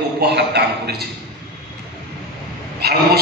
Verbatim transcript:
উপহার দান করেছে। ভালোবাসা